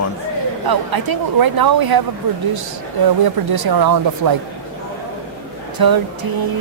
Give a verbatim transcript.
Oh, I think right now we have a produce. Uh, we are producing around of like thirty